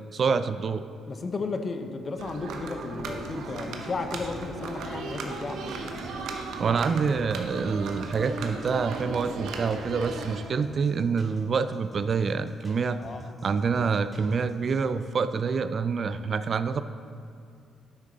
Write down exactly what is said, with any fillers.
سرعه الضوء. بس انت بقول لك ايه، انتوا الدراسه عندكم كده في الاشعه كده برضه، بس انا ما اعرفش الاشعه. وانا عندي الحاجات ممتعه في مواد ممتعه وكده، بس مشكلتي ان الوقت بيبقى ضيق، يعني الكميه عندنا كميه كبيره وفي وقت ضيق، لان احنا كان عندنا